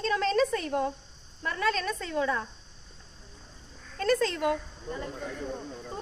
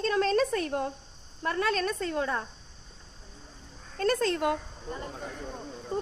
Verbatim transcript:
நம்ம என்ன செய்வோம்? மறுநாள் என்ன செய்வோடா? என்ன செய்வோம்?